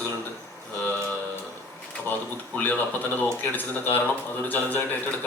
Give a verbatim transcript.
ഉണ്ട്. അപ്പോൾ അത് പുള്ളി അത് അപ്പം തന്നെ നോക്കി അടിച്ചതിൻ്റെ കാരണം അതൊരു ചലഞ്ചായിട്ട് ഏറ്റെടുക്കാൻ